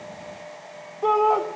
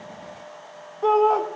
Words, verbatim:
Tamam.